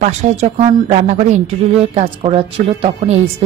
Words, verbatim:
বাসায় যখন রান্নাঘরে ইন্টেরিয়রের কাজ করা ছিল তখন এই